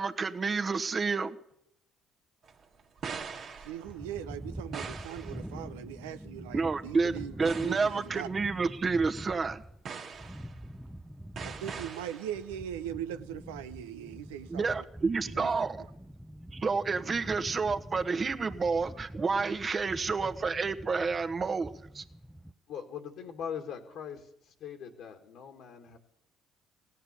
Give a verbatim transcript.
could neither see him. Yeah, like we talking about the son or the father, like we asking you, like no, they, they never could neither see the son. I think he might, yeah, yeah, yeah, yeah. But he looked into the fire, yeah, yeah. He said he saw. Yeah, he saw. So if he can show up for the Hebrew boys, why he can't show up for Abraham and Moses? Well, well, the thing about it is that Christ stated that no man